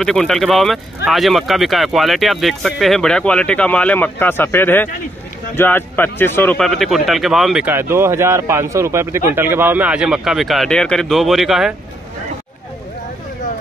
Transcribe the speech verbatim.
प्रति कुंटल के भाव में आज ये मक्का बिका है। क्वालिटी आप देख सकते हैं, बढ़िया क्वालिटी का माल है। मक्का सफेद है जो आज पच्चीस सौ रुपये प्रति कुंटल के भाव में बिका है। दो हजार पाँच सौ रुपये प्रति कुंटल के भाव में आज ये मक्का बिका है। डेढ़ करीब दो बोरी का है।